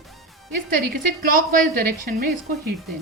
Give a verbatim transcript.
इस तरीके से क्लॉकवाइज डायरेक्शन में इसको हीट देना।